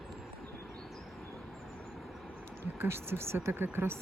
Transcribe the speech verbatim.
Яка ж це все таке красиве.